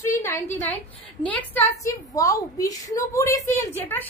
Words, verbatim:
Three ninety nine. Next আসছি wow Bishnupuri silk, যেটা